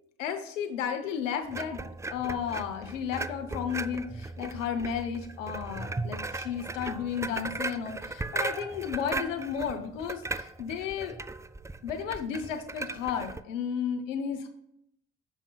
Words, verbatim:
as she directly left that uh, she left out from his like her marriage, uh, like she start doing dancing and all. But I think the boy deserved more because they very much disrespect her in in his